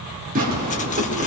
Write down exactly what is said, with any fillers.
(no speech)